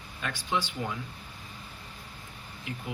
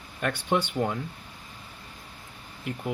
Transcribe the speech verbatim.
x plus one equals